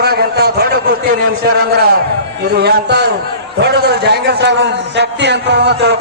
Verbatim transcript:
ಎಂತ ದೊಡ್ಡ ಕುಸ್ತಿ ನೇಮಿಸ್ಯಾರಂದ್ರ ಇದು ಎಂತ ದೊಡ್ಡದು ಜಹಾಂಗೀರ್ ಸಾಹೇಬ್ ಶಕ್ತಿ ಅಂತ